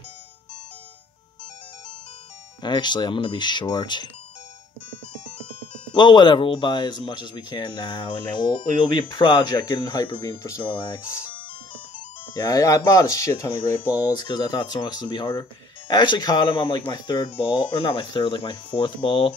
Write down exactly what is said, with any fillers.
Actually, I'm going to be short. Well, whatever. We'll buy as much as we can now, and then we'll, it'll be a project getting Hyper Beam for Snorlax. Yeah, I, I bought a shit ton of Great Balls because I thought Snorlax was going to be harder. I actually caught him on, like, my third ball. Or not my third, like, my fourth ball.